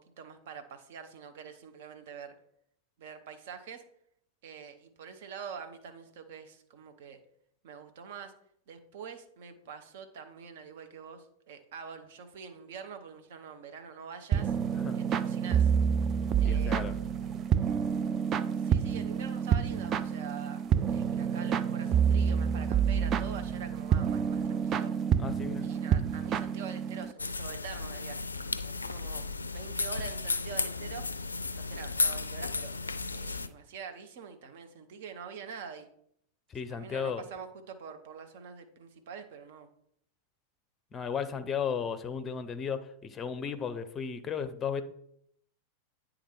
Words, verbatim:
poquito más para pasear si no querés simplemente ver, ver paisajes. Eh, y por ese lado a mí también siento que es como que me gustó más. Después me pasó también, al igual que vos, eh, ah bueno, yo fui en invierno porque me dijeron no, en verano no vayas, porque te cocinas. Eh, claro. Sí, sí, en invierno estaba lindo, o sea, eh, acá a lo mejor hace frío, más para campera, todo, allá era como más, más, más tranquilo. Ah, sí, mira. Y a, a mí Santiago del Estero se me hizo eterno el viaje, como veinte horas en Santiago del Estero, no eran veinte horas, pero eh, me hacía larguísimo y también sentí que no había nada ahí. Sí, Santiago. No pasamos justo por, por las zonas de principales, pero no. No, igual Santiago, según tengo entendido, y según vi, porque fui, creo que dos veces